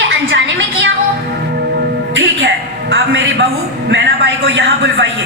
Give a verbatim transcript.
अनजाने में किया हो। ठीक है, आप मेरी बहू मैनाबाई को यहाँ बुलवाइए।